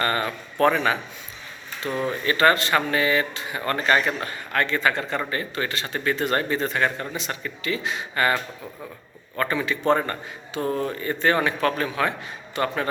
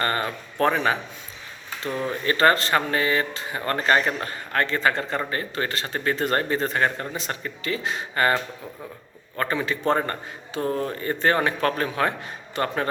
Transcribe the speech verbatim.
পড়ে না। তো এটার সামনে অনেক আগে আগে থাকার কারণে তো এটার সাথে বেঁধে যায়, বেঁধে থাকার কারণে সার্কিটটি অটোমেটিক পড়ে না। তো এতে অনেক প্রবলেম হয়। তো আপনারা